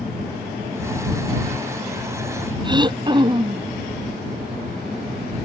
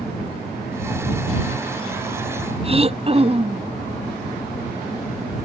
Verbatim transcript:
(no speech)